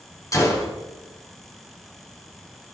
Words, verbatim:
(no speech)